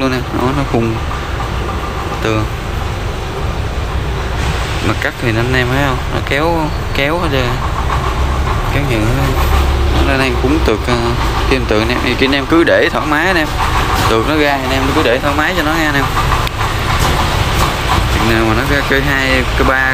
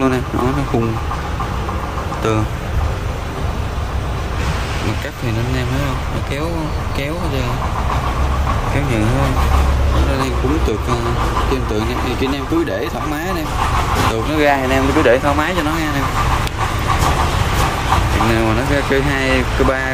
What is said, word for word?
luôn em, nó nó khung tường mà cắt thì anh em thấy không, nó kéo kéo hết trơn, kéo nhựa nó đang cũng tược kim tường em, thì anh em cứ để thoải mái anh em, tược nó ra anh em cứ để thoải mái cho nó nha anh em. Chừng nào mà nó ra cơ hai cơ ba